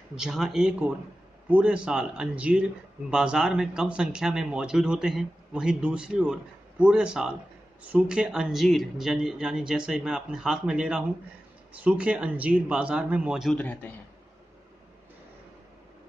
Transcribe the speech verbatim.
जहां एक ओर पूरे साल अंजीर बाजार में कम संख्या में मौजूद होते हैं, वहीं दूसरी ओर पूरे साल सूखे अंजीर यानी जैसे मैं अपने हाथ में ले रहा हूं, सूखे अंजीर बाजार में मौजूद रहते हैं।